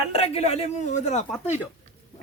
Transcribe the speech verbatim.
രണ്ടര കിലോ അല്ലെങ്കിൽ പത്ത് കിലോ